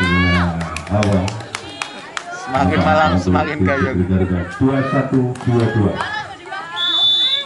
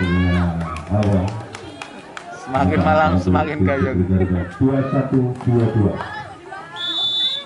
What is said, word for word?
Semakin malam semakin gayung. dua satu dua dua.